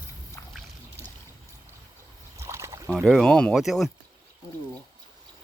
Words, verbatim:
À, đưa không, mỗi tiêu ơi.